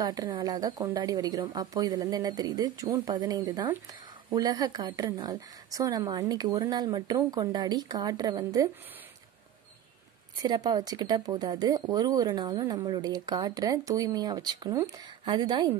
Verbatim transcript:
காற்று நாளாக கொண்டாடி வருகிறோம். அப்போ இதுல இருந்து என்ன தெரியுது, ஜூன் பதினைந்து தான் உலக காற்று நாள். ஸோ நம்ம அன்னைக்கு ஒரு நாள் மட்டும் கொண்டாடி காற்றை வந்து சிறப்பா வச்சுக்கிட்டா போதாது, ஒரு ஒரு நாளும் நம்மளுடைய காற்றை தூய்மையா வச்சுக்கணும். அதுதான்